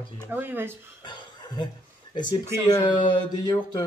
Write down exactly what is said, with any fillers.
Ah oui, vas-y. Elle s'est pris euh, des yaourts.